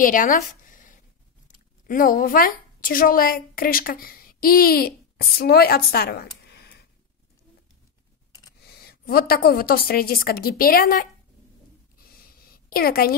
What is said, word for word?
Берянов, нового, тяжелая крышка и слой от старого. Вот такой вот острый диск от Гипериона. И, наконец,